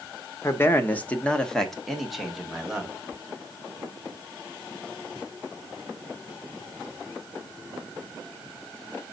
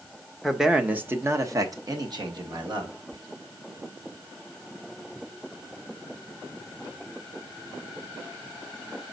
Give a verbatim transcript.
Her barrenness did not affect any change in my love.